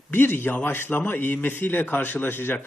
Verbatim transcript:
bir yavaşlama ivmesiyle karşılaşacak.